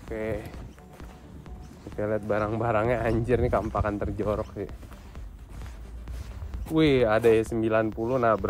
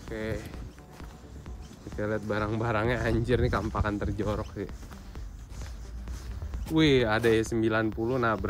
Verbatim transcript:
Oke, kita lihat barang-barangnya. Anjir, nih kampakan terjorok sih. Wih, ada E sembilan puluh. Nah, berarti